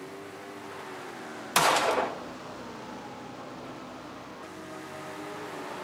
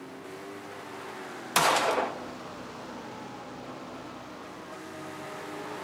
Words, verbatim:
(no speech)